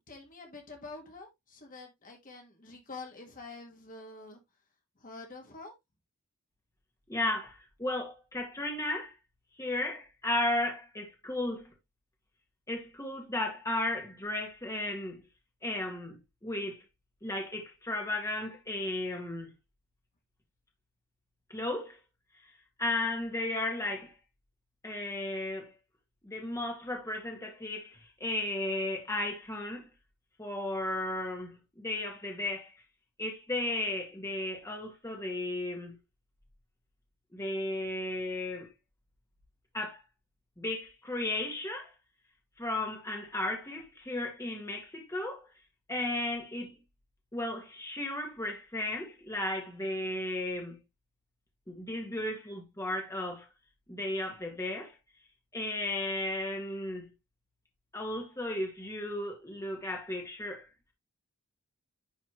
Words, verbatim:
tell me a bit about her so that I can recall if I've uh, heard of her? Yeah. Well, Katrina, here are schools schools that are dressed in, um, with like extravagant um, clothes, and they are like uh, the most representative uh, icon for Day of the Dead. It's the the also the the a big creation from an artist here in Mexico, and it well she represents like the this beautiful part of Day of the Dead, and also if you look at picture